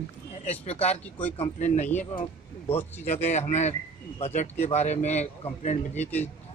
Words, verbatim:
इस प्रकार की कोई कंप्लेंट नहीं है। बहुत सी जगह हमें बजट के बारे में कंप्लेंट मिली कि